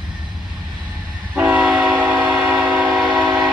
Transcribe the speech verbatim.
(no speech)